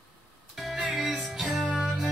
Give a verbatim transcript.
(no speech)